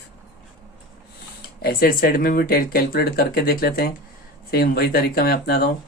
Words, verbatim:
Asset side में भी calculate करके देख लेते हैं। सेम वही तरीका मैं अपनाता हूँ।